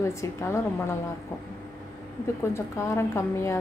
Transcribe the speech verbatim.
வச்சுக்கிட்டாலும் ரொம்ப நல்லாயிருக்கும். இது கொஞ்சம் காரம் கம்மியாக